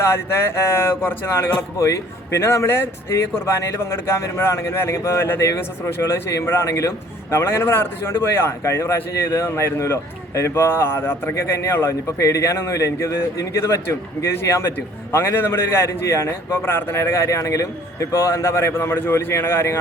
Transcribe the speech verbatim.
ആദ്യത്തെ കുറച്ച് നാളുകളൊക്കെ പോയി. പിന്നെ നമ്മൾ ഈ കുർബാനയിൽ പങ്കെടുക്കാൻ വരുമ്പോഴാണെങ്കിലും അല്ലെങ്കിൽ ഇപ്പോൾ വല്ല ദൈവിക ശുശ്രൂഷകൾ ചെയ്യുമ്പോഴാണെങ്കിലും നമ്മളങ്ങനെ പ്രാർത്ഥിച്ചുകൊണ്ട് പോയി ആ കഴിഞ്ഞ പ്രാവശ്യം ചെയ്തത് നന്നായിരുന്നല്ലോ, അതിനിപ്പോൾ അത് അത്രയ്ക്കൊക്കെ തന്നെയുള്ളൂ, ഇനിയിപ്പോൾ പേടിക്കാനൊന്നുമില്ല, എനിക്കത് എനിക്കിത് പറ്റും, എനിക്കത് ചെയ്യാൻ പറ്റും. അങ്ങനെ നമ്മളൊരു കാര്യം ചെയ്യാണ്. ഇപ്പോൾ പ്രാർത്ഥനയുടെ കാര്യമാണെങ്കിലും ഇപ്പോൾ എന്താ പറയുക, ഇപ്പോൾ നമ്മൾ ജോലി ചെയ്യണ കാര്യങ്ങൾ